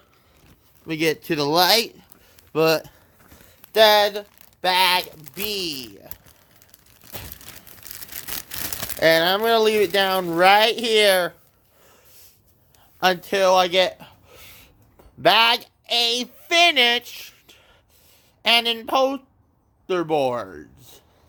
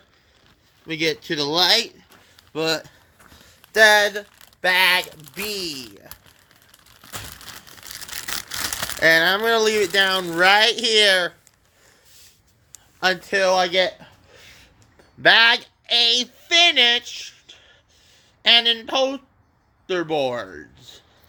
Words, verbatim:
Let me get to the light. But then bag B. And I'm going to leave it down right here until I get bag A finished and in poster boards.